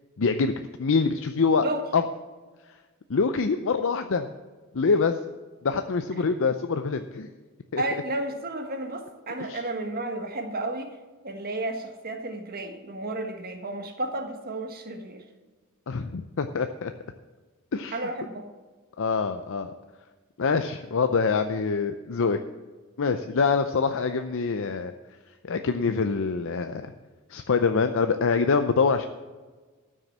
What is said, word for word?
بيعجبك مين اللي بتشوفيه هو لوكي. أف... لوكي مره واحده؟ ليه بس؟ ده حتى مش سوبر هيرو، ده سوبر فيلن. آه لا مش سوبر فين، بص انا انا من النوع اللي بحب قوي اللي هي الشخصيات الجراي، الامور الجراي، هو مش بطل بس هو مش شرير. انا بحبه. اه اه ماشي، واضح يعني ذوقك. ماشي. لا انا بصراحه عجبني آه، عجبني في ال- آه، سبايدر مان. انا ب- أنا دايما بدور عشان